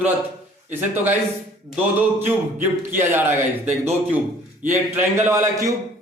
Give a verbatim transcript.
इसे तो गाइस दो दो क्यूब गिफ्ट किया जा रहा है गाइस। देख दो क्यूब, ये ट्रायंगल वाला क्यूब